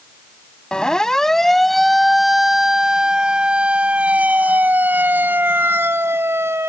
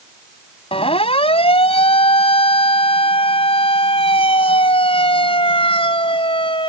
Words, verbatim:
(no speech)